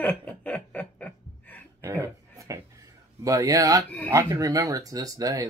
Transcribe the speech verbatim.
But yeah, I I can remember it to this day.